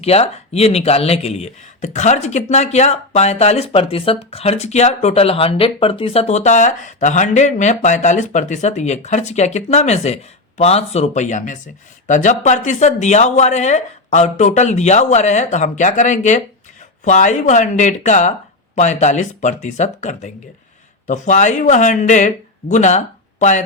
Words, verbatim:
क्या, ये निकालने के लिए। तो खर्च कितना किया, पैंतालीस प्रतिशत खर्च किया। टोटल हंड्रेड प्रतिशत होता है, तो हंड्रेड में पैंतालीस प्रतिशत ये खर्च किया, कितना में से, पाँच सौ रुपया में से। तो जब प्रतिशत दिया हुआ रहे और टोटल दिया हुआ रहे तो हम क्या करेंगे, फाइव हंड्रेड का पैंतालीस प्रतिशत कर देंगे। तो फाइव हंड्रेड गुना